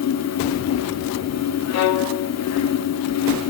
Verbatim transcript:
(no speech)